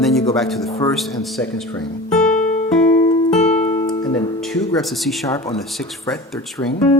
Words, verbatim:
Then you go back to the first and second string. And then two grabs the C sharp on the sixth fret, third string.